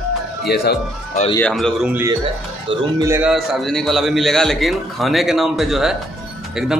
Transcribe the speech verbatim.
ये सब। और ये हम लोग रूम लिए थे, तो रूम मिलेगा, सार्वजनिक वाला भी मिलेगा, लेकिन खाने के नाम पे जो है एकदम